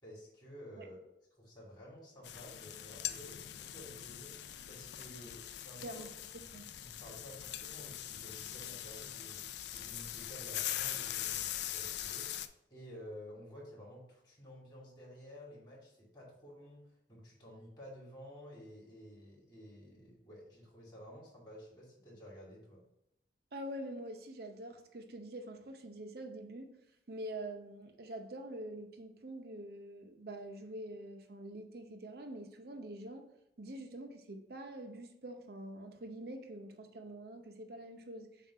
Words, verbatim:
Parce que, Ouais. heu, je trouve ça vraiment sympa d'être un peu culturalisé parce que Il y a beaucoup de questions. on parle pas forcément aussi de et heu, on voit qu'il y a vraiment toute une ambiance derrière. Les matchs, c'est pas trop long, donc tu t'ennuies pas devant et et et ouais, j'ai trouvé ça vraiment sympa. Je sais pas si tu as déjà regardé toi? Ah ouais, mais moi aussi j'adore ce que je te disais, enfin je crois que je te disais ça au début, mais euh, j'adore le, le ping-pong, euh, bah, jouer euh, enfin, l'été, et cetera. Mais souvent des gens disent justement que c'est pas euh, du sport, enfin entre guillemets qu'on transpire moins, que c'est pas la même chose.